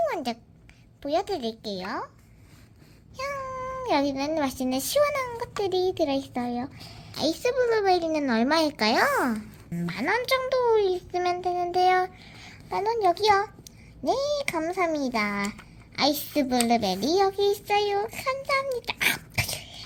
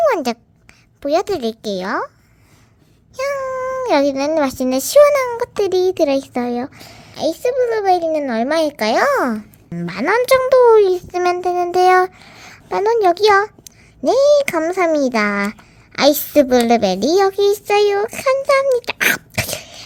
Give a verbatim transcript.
먼저 보여드릴게요. 짠! 여기는 맛있는 시원한 것들이 들어있어요. 아이스 블루베리는 얼마일까요? 만원 정도 있으면 되는데요. 만원 여기요. 네, 감사합니다. 아이스 블루베리 여기 있어요. 감사합니다.